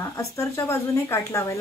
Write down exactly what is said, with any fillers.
अस्तरच्या बाजूने काठ लावायला